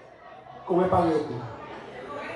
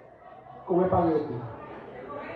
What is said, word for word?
come Paghetti.